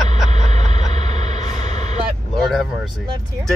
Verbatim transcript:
Left, Lord left, have mercy. Left here?